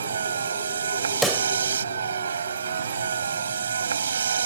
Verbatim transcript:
(no speech)